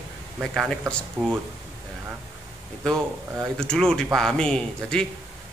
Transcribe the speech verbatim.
mekanik tersebut ya. Itu itu dulu dipahami. Jadi